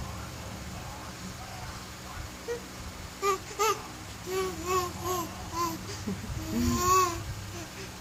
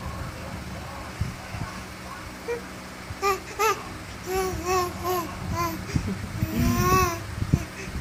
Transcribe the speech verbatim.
(no speech)